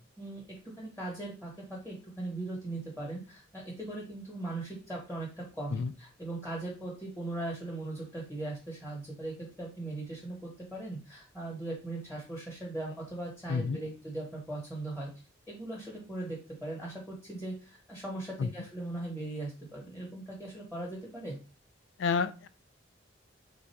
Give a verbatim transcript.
উম একটুখানি কাজের ফাঁকে, ফাঁকে একটুখানি বিরতি নিতে পারেন। আ এতে করে কিন্তু মানসিক চাপটা অনেকটা হু, কমে হু। এবং কাজের প্রতি পুনরায় আসলে মনোযোগটা ফিরে আসতে সাহায্য করে। এক্ষেত্রে আপনি মেডিটেশনও করতে পারেন। আ দুই এক মিনিট শ্বাস-প্রশ্বাসের ব্যায়াম অথবা হু, চায়ের হু। ব্রেক যদি আপনার পছন্দ হয়, এগুলো আসলে করে দেখতে পারেন। আশা করছি যে আ সমস্যা থেকে আচ্ছা। আসলে মনে হয় বেরিয়ে আসতে পারবেন। এরকমটা কি আসলে করা যেতে পারে? অ্যা